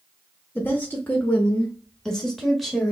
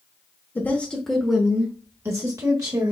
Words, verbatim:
The Best of Good Women, a sister of Charity.